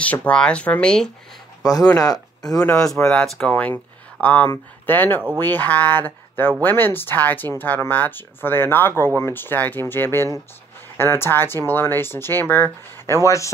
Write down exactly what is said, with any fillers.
surprise for me, but who know who knows where that's going. Um, then we had the women's tag team title match for the inaugural women's tag team champions and a tag team elimination chamber, in which